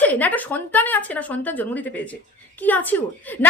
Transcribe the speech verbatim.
মিথ্যে, না একটা সন্তানে আছে, না সন্তান জন্ম দিতে পেরেছে, কি আছে ওর? না